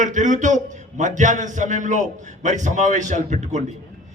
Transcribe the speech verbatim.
తిరుగుతూ మధ్యాహ్నం సమయంలో మరి సమావేశాలు పెట్టుకోండి.